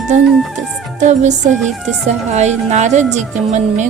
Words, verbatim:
दंत स्तव सहित सहाय नारद जी के मन में